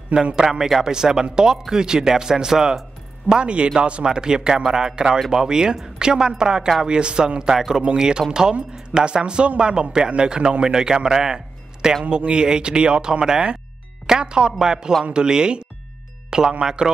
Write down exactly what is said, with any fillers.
និងfive megapixel បន្ទាប់គឺជា depth sensor បាននិយាយដល់សមត្ថភាពកាមេរ៉ាក្រោយរបស់វាខ្ញុំបានប្រើការវាសឹងតែគ្រប់មុខងារធំៗដែល Samsung បានបំពាក់នៅក្នុង menu កាមេរ៉ាទាំងមុខងារ H D R ធម្មតាការថតបែបប្លង់ទូលាយប្លង់ macro